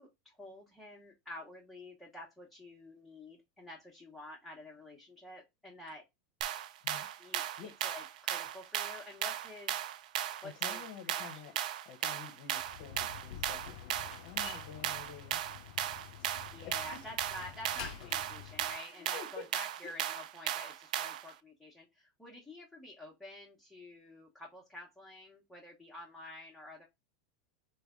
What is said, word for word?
told him outwardly that that's what you need and that's what you want out of the relationship, and that he, it's like critical for you? And what's his? What's his? All the time that, like, I need to and stuff. I'm not doing it. Yeah, that's not that's not communication, right? And that goes back to your original point that it's just really poor communication. Would he ever be open to couples counseling, whether it be online or other?